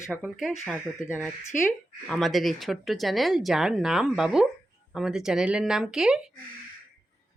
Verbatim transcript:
সকলকে স্বাগত জানাচ্ছি আমাদের এই ছোট্ট চ্যানেল, যার নাম বাবু, আমাদের চ্যানেলের নাম কি?